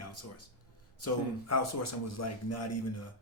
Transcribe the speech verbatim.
outsource. So hmm. outsourcing was like not even a